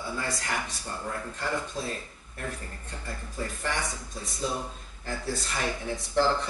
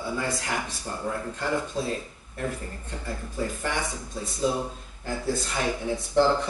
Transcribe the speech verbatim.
a nice happy spot where I can kind of play everything. I can play fast, I can play slow at this height, and it's about a